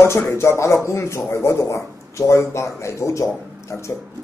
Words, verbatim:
出嚟再擺落棺材嗰度啊，再畫泥土狀突出。